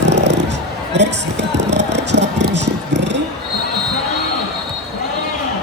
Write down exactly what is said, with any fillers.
Next game, championship game.